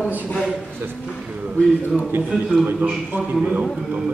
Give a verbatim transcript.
Oui, alors, en fait, euh, je crois que